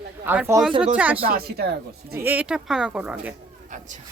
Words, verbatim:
আর false হচ্ছে আশি টাকা করে। জি এটা ফাঁকা করো আগে। আচ্ছা